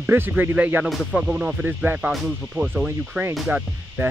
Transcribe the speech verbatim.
Bishop Grady letting y'all know what the fuck going on for this Black Fox News Report. So in Ukraine, you got the